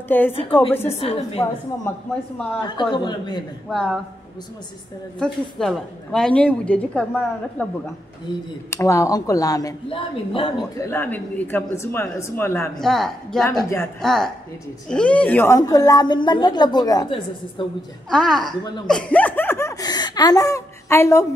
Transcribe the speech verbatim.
Tey si kaw ba sa suuf waaw suma mag mooy suma cousin waaw suma sister la sa sister la waaye ñooy wujje jëkkër ma rek la bëgg waaw oncle Lamin Lamin Lamin Lamin kam suma suma Lamin ah Lamin Jaata ah yo oncle Lamin man rek la bëgg ah Anna I love